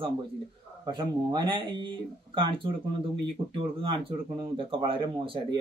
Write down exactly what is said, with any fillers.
സംഭവിച്ചില്ല. പക്ഷെ മോനെ ഈ കാണിച്ചു കൊടുക്കുന്നതും ഈ കുട്ടികൾക്ക് കാണിച്ചു കൊടുക്കുന്നതും ഇതൊക്കെ വളരെ മോശം.